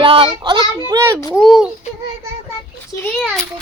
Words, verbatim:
Ya alıp buraya bu. Çileği aldık.